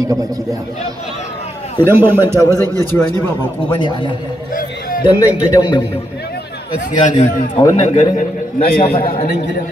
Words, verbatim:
gabaki daya. Idan ban manta ba zan iya cewa ni ba bako bane a nan, dan nan gidanmu ne. Gaskiya ne a wannan garin na sha faɗa a nan gidan.